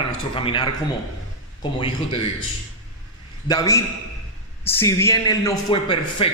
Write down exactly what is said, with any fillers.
nuestro caminar como, como hijos de Dios. David, si bien él no fue perfecto,